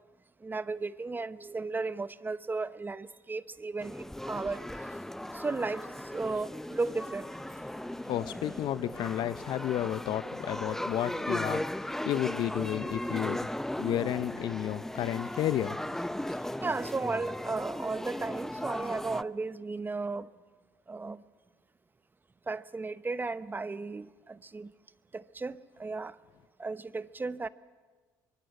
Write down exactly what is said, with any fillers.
navigating and similar emotional so landscapes even if our so life uh, look different. Oh, speaking of different lives, have you ever thought about what you are you would be doing if you weren't in your current career? Yeah, so all uh, all the time. So I have always been uh, uh, fascinated and by architecture. Yeah, architecture